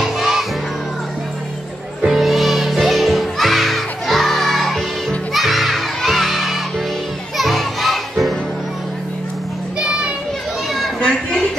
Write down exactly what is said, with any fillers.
Nanti